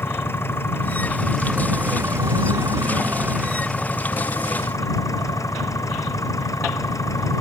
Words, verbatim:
(no speech)